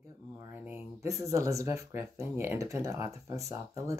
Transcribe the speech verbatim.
Good morning. This is Elizabeth Griffin, your independent author from South Philadelphia.